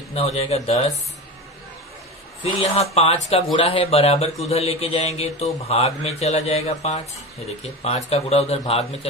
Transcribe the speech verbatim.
कितना हो जाएगा दस। फिर यहाँ पांच का गुणा है, बराबर को उधर लेके जाएंगे तो भाग में चला जाएगा पांच। ये देखिए पांच का गुणा उधर भाग में चला